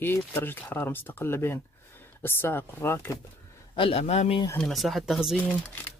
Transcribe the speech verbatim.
تثبيت درجة الحرارة مستقلة بين السائق والراكب الأمامي. هني مساحة تخزين